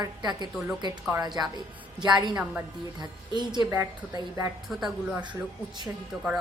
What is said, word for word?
টাকে তো লোকেট করা যাবে, জারি নাম্বার দিয়ে থাকে। এই যে ব্যর্থতা, এই ব্যর্থতাগুলো আসলে উৎসাহিত করা